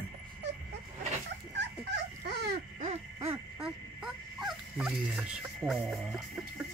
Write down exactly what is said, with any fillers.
Yes. Oh.